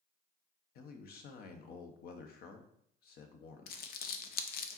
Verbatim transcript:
Tell your sign, old weather shark, said Warner.